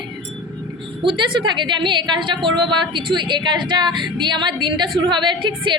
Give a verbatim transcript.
উদ্দেশ্য থাকে যে আমি এই কাজটা করবো বা কিছু এই কাজটা দিয়ে আমার দিনটা শুরু হবে, ঠিক সে